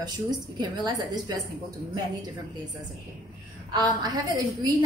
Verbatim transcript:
shoes, you can realize that this dress can go to many different places. Okay, um, I have it in green.